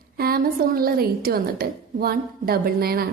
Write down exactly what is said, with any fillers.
ആമസോണിലെ rate വന്നിട്ട് one double nine ആണ്.